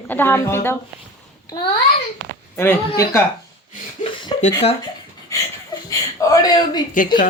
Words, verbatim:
এটা হাম্পি দাও a cake কা কেক কা ওরে কেক কা